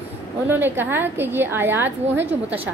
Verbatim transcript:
उन्होंने कहा कि ये आयात वो हैं जो मुतशाबिह